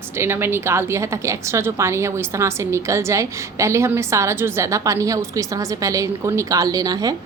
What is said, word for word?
Strainer में निकाल दिया है ताकि एक्स्ट्रा जो पानी है वो इस तरह से निकल जाए। पहले हमें सारा जो ज़्यादा पानी है उसको इस तरह से पहले इनको निकाल लेना है।